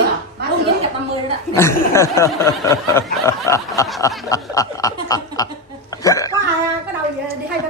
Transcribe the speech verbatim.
Không dính gặp năm mươi đó. Có ai có đâu đi hay